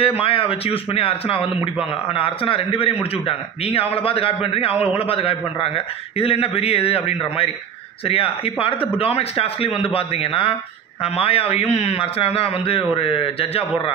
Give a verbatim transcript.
மாயா வச்சு யூஸ் பண்ணி அர்ச்சனா வந்து முடிப்பாங்க. ஆனால் அர்ச்சனா ரெண்டு பேரையும் முடிச்சு விட்டாங்க. நீங்கள் அவங்கள பார்த்து காப்பி பண்ணுறீங்க, அவங்க உங்களை பார்த்து காப்பி பண்ணுறாங்க. இதில் என்ன பெரிய இது அப்படின்ற மாதிரி. சரியா? இப்போ அடுத்த டாமினக்ஸ் டாஸ்க்லேயும் வந்து பார்த்தீங்கன்னா மாயாவையும் அர்ச்சனா தான் வந்து ஒரு ஜட்ஜாக போடுறாங்க.